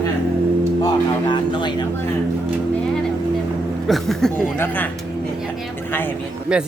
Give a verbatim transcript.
พ่อเขาร้านน้อยนะค่ะปูนะค่ะเป็นไทยแม่